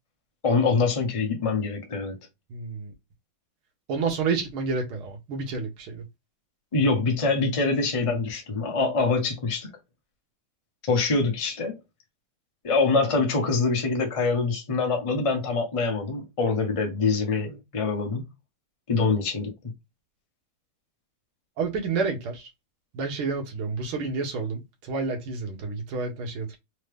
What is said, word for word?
On, ondan sonra kere gitmem gerekti, evet. Hmm. Ondan sonra hiç gitmen gerekmedi ama. Bu bir kerelik bir şeydi. Yok, bir, te- bir kere de şeyden düştüm. A- ava çıkmıştık. Koşuyorduk işte. Ya onlar tabii çok hızlı bir şekilde kayanın üstünden atladı. Ben tam atlayamadım. Orada bir de dizimi yaraladım. Bir de onun için gittim. Abi peki ne renkler? Ben şeyden hatırlıyorum. Bu soruyu niye sordum? Twilight'i izledim tabii ki. Twilight'ten şey hatırlıyorum.